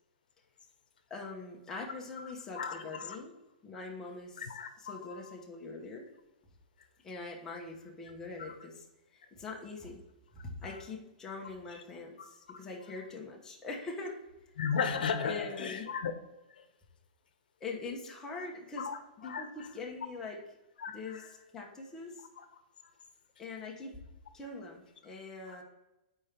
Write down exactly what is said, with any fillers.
Um, I personally suck at gardening. My mom is so good, as I told you earlier, and I admire you for being good at it because it's not easy. I keep drowning my plants because I care too much. And it, it's hard because people keep getting me like these cactuses and I keep killing them. And